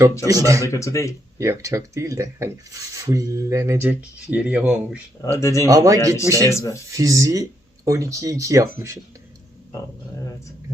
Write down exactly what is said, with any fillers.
Çok değil. O kadar da kötü değil. Yok çok değil de hani fullenecek yeri yapamamış. Ha, dediğim ama yani gitmişiz işte fiziği on iki iki yapmışsın. Allah evet.